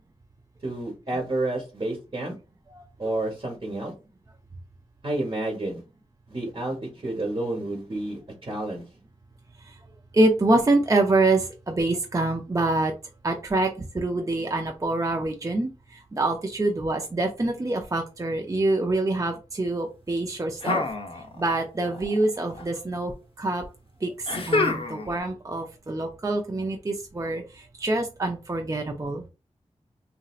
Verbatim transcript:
To Everest Base Camp or something else? I imagine the altitude alone would be a challenge. It wasn't Everest a base camp, but a trek through the Annapurna region. The altitude was definitely a factor. You really have to pace yourself. But the views of the snow capped peaks and the warmth of the local communities were just unforgettable.